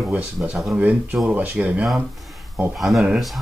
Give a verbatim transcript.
보겠습니다. 자, 그럼 왼쪽으로 가시게 되면 어, 바늘